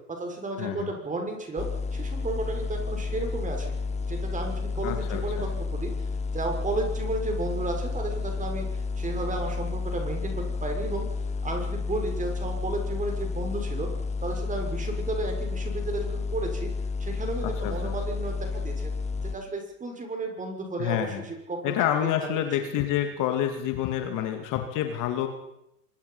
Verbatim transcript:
বা তাদের সাথে আমার যে হ্যাঁ, হ্যাঁ। একটা বন্ডিং ছিল, সেই সম্পর্কটা কিন্তু এখনো সেরকমই আছে। যেটাতে আমি যদি কলেজের আচ্ছা, জীবনের আচ্ছা। কথা বলি, যে আমার কলেজ জীবনে যে বন্ধুরা আছে তাদের সাথে আসলে আমি সেভাবে আমার সম্পর্কটা মেইনটেইন করতে পারিনি এবং আমি যদি বলি যে হচ্ছে আমার কলেজ জীবনে যে বন্ধু ছিল, তাদের সাথে আমি বিশ্ববিদ্যালয়ে একই বিশ্ববিদ্যালয়ে যখন পড়েছি, সেখানেও কিন্তু আচ্ছা, একটা আচ্ছা। মনোমালিন্য দেখা দিয়েছে। যেটা আসলে স্কুল জীবনের বন্ধু হলে হ্যাঁ, অবশ্যই হ্যাঁ। সে এটা কখনোই আমি আসলে দেখছি যে কলেজ জীবনের মানে সবচেয়ে ভালো